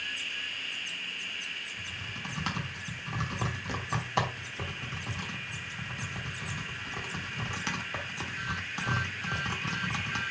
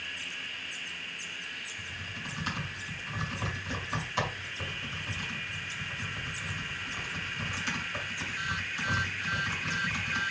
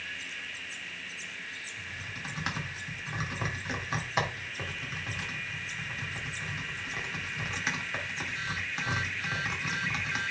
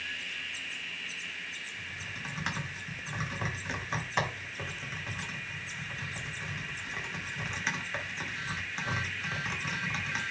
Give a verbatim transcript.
(no speech)